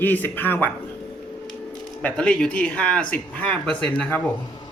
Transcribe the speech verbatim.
ยี่สิบห้าวัตต์แบตเตอรี่อยู่ที่ ห้าสิบห้าเปอร์เซ็นต์ นะครับผม